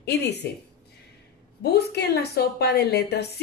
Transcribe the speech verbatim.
Y dice, busque en la sopa de letras